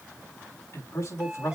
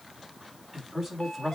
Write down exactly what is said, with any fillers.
And Percival thrust